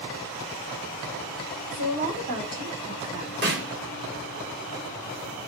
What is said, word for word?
Small thirty.